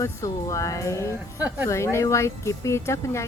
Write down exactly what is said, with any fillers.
สวยสวยในวัยกี่ปีจ้าคุณยาย